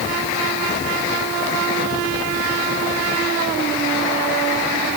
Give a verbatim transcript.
(no speech)